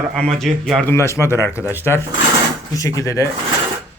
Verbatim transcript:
Amacı yardımlaşmadır arkadaşlar. Bu şekilde de